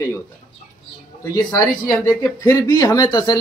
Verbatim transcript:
होता है। तो ये सारी चीज़ हम देख के फिर भी हमें तसल्ली